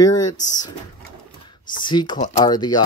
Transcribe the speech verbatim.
Spirits, C class, are the uh,